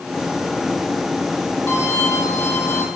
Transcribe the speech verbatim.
(no speech)